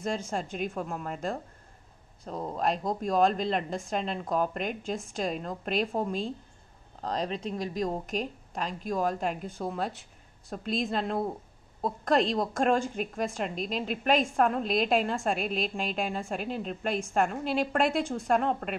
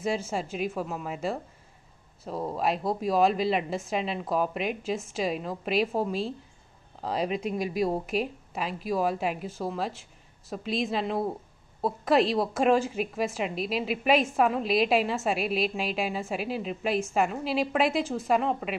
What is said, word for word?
surgery for my mother. So I hope you all will understand and cooperate. Just uh, you know pray for me. Uh, everything will be okay. Thank you all. Thank you so much. So please nannu ఒక్క ఈ ఒక్క రోజుకి request అండి, నేను reply ఇస్తాను. Late అయినా సరే, late night అయినా సరే నేను రిప్లై ఇస్తాను. నేను ఎప్పుడైతే చూస్తానో అప్పుడు